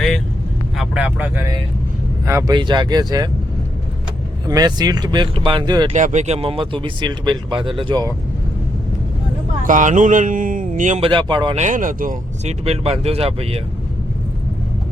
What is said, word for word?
આપણે આપણા ઘરે આ ભાઈ જાગે છે. મેં સીટ બેલ્ટ બાંધ્યો એટલે આ ભાઈ કે મમ્મા તું બી સીટ બેલ્ટ બાંધ. એટલે જો કાનૂન નિયમ બધા પાડવાના હે ને, તો સીટ બેલ્ટ બાંધ્યો છે આ ભાઈએ.